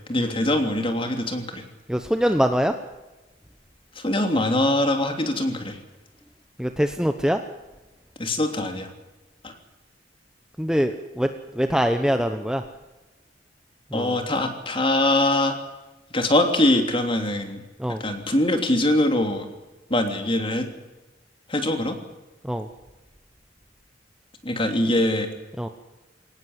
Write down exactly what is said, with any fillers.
근데 이거 대자원이라고 하기도 좀 그래. 이거 소년 만화야? 소년 만화라고 하기도 좀 그래. 이거 데스노트야? 데스노트 아니야. 근데 왜 왜 다 애매하다는 거야? 어, 다, 다, 그러니까 정확히 그러면은 어, 약간 분류 기준으로만 얘기를 해, 해줘, 그럼? 어, 그러니까 이게 어.